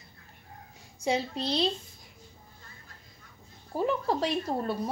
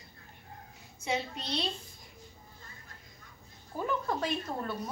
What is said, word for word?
Selfie? Kulang pa ba yung tulog mo?